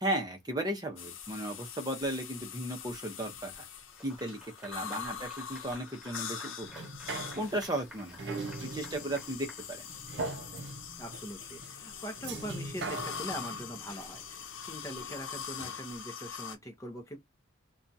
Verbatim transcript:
হ্যাঁ, একেবারেই স্বাভাবিক। মনের অবস্থা বদলালে কিন্তু ভিন্ন কৌশল দরকার হয়। চিন্তা লিখে ফেলা বা হাঁটাহাঁটি কিন্তু অনেকের জন্য বেশ উপকারী। কোনটা সহজ মনে হয়? একটু চেষ্টা করে আপনি দেখতে পারেন। অ্যাবসোলিউটলি। কয়েকটা উপায় মিশিয়ে চেষ্টা করলে আমার জন্য ভালো হয়। চিন্তা লিখে রাখার জন্য একটা নির্দিষ্ট সময় ঠিক করব কি